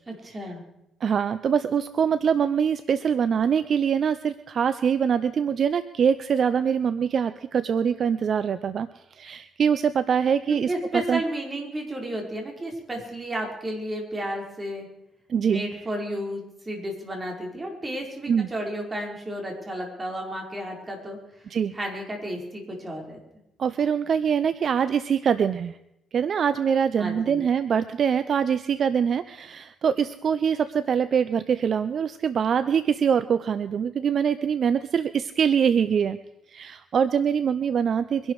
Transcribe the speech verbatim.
अच्छा। हाँ, तो बस उसको मतलब मम्मी स्पेशल बनाने के लिए ना सिर्फ़ ख़ास यही बनाती थी, मुझे ना केक से ज़्यादा मेरी मम्मी के हाथ की कचौरी का इंतज़ार रहता था, कि उसे पता है कि क्योंकि इसको पसंद। स्पेशल मीनिंग भी जुड़ी होती है ना कि स्पेशली आपके लिए प्यार से जी। Made for you see dish बनाती थी, और टेस्ट भी हुँ, कचौड़ियों का आई एम श्योर अच्छा लगता होगा, माँ के हाथ का तो जी। खाने का टेस्ट ही कुछ और रहता है। और फिर उनका ये है ना कि आज इसी का दिन है। कहते हैं ना आज मेरा हाँ जन्मदिन जी। है, बर्थडे है तो आज इसी का दिन है, तो इसको ही सबसे पहले पेट भर के खिलाऊँगी और उसके बाद ही किसी और को खाने दूँगी क्योंकि मैंने इतनी मेहनत सिर्फ़ इसके लिए ही की है। और जब मेरी मम्मी बनाती थी